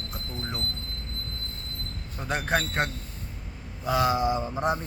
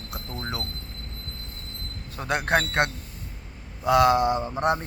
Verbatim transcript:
katulog. So daghan kag uh, marami